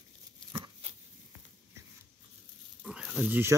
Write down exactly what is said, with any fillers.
Dzisiaj